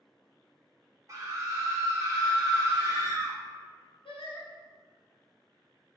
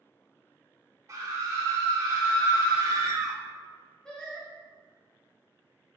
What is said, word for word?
(no speech)